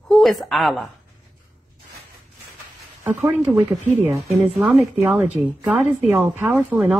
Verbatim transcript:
Who is Allah? According to Wikipedia, in Islamic theology, God is the all-powerful and all